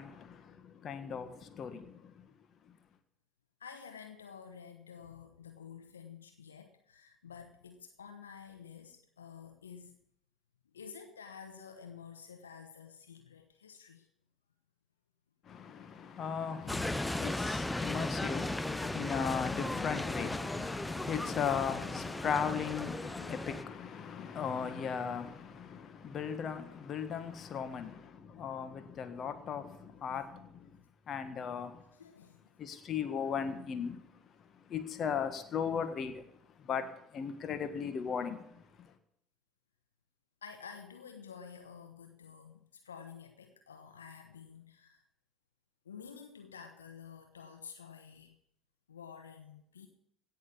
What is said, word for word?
kind of story. I haven't uh, read uh, The Goldfinch yet, but it's on my list. Uh, is is it as uh, immersive as The Secret History? Uh, it's immersive in a different way. It's a sprawling epic, uh, yeah, Bildung, Bildungsroman uh, with a lot of art and uh, history woven in. It's a slower read, but incredibly rewarding. I, I do enjoy a good uh, sprawling epic. Uh, I have been meaning to tackle uh, Tolstoy, War and Peace.